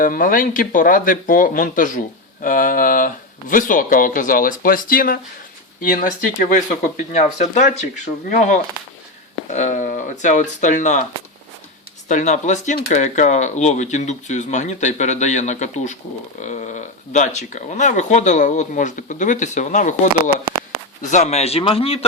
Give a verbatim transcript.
Маленькі поради по монтажу. Висока оказалась пластина, і настільки високо піднявся датчик, що в нього оця от стальна, стальна пластинка, яка ловить індукцію з магніта і передає на катушку датчика, вона виходила, от можете подивитися, вона виходила за межі магніта.